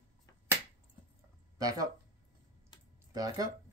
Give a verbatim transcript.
Back up. Back up.